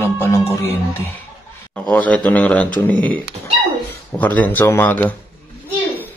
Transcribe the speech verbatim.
Lampa ng kuryente. Ako sa ito ng rancho ni Warden sa umaga.